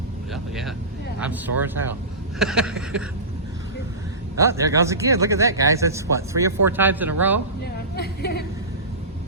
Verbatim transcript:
Yeah, yeah. yeah. I'm sore as hell. Oh, there goes again. Look at that, guys. That's what, three or four times in a row? Yeah.